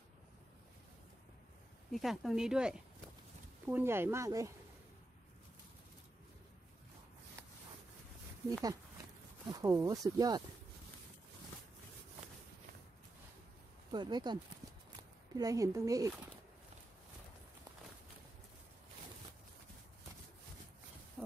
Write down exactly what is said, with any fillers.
นี่ค่ะตรงนี้ด้วยพูนใหญ่มากเลยนี่ค่ะโอ้โหสุดยอดเปิดไว้ก่อนพี่ไรเห็นตรงนี้อีก